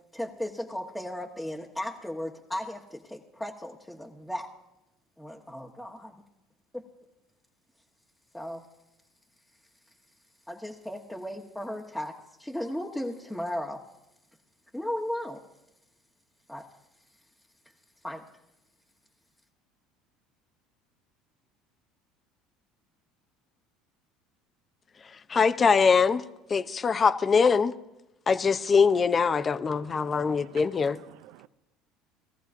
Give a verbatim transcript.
to physical therapy, and afterwards I have to take Pretzel to the vet. I went, oh God. So I'll just have to wait for her text. She goes, we'll do it tomorrow. No, we won't. But it's fine. Hi, Diane. Thanks for hopping in. I just seen you now. I don't know how long you've been here.